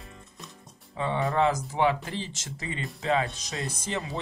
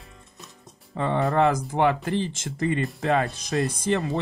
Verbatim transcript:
Раз, два, три, четыре, пять, шесть, семь, восемь.